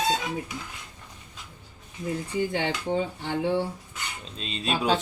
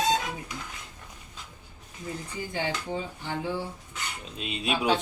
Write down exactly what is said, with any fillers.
मीठ, वेलची, जायफळ, आलं, इझी प्रोसेस